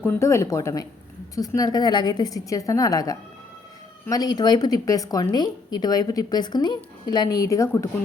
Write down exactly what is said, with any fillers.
కుంటూ వెళ్ళిపోవటమే. చూస్తున్నారు కదా ఎలాగైతే స్టిచ్ చేస్తానో అలాగా. మళ్ళీ ఇటువైపు తిప్పేసుకోండి. ఇటువైపు తిప్పేసుకుని ఇలా నీట్గా కుట్టుకుంటూ